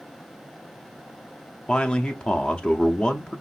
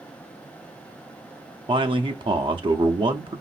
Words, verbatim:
Finally he paused over one